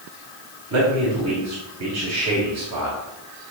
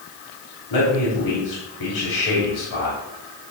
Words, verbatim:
Let me at least reach a shady spot.